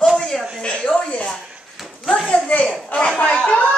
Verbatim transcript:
Oh yeah, baby, oh yeah. Look at there. Oh my God.